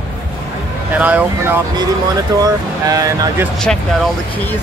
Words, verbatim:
and I open up Media Monitor and I just check that all the keys